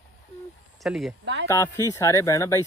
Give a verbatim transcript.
चलिए काफी सारे बहना भाई